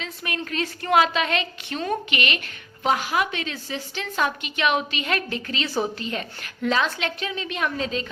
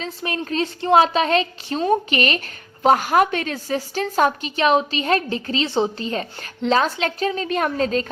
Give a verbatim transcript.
में इंक्रीज क्यों आता है? क्योंकि वहां पे रेजिस्टेंस आपकी क्या होती है? डिक्रीज होती है। लास्ट लेक्चर में भी हमने देखा